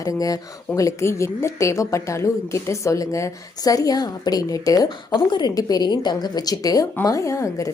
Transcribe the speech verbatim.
பாருங்க, உங்களுக்கு என்ன தேவைப்பட்டாலும் என்கிட்ட சொல்லுங்க, சரியா அப்படின்னுட்டு அவங்க ரெண்டு பேரையும் தங்க வச்சுட்டு மாயா அங்க